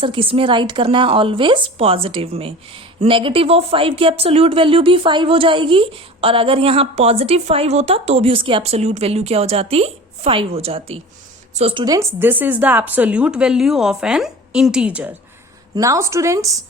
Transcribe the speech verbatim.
Sir किस में right करना है, ऑलवेज पॉजिटिव में। नेगेटिव ऑफ फाइव की एब्सोल्यूट वैल्यू भी फाइव हो जाएगी, और अगर यहाँ पॉजिटिव फाइव होता तो भी उसकी एब्सोल्यूट वैल्यू क्या हो जाती, फाइव हो जाती। So students, this is the absolute value of N integer. Now students,